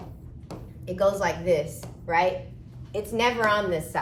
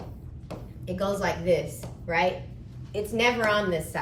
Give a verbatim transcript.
it goes like this, right? It's never on this side.